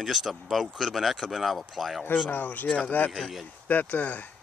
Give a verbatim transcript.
And just a boat, could have been, that could have been out of a plow or Who something. Who knows, yeah, that, uh, that uh,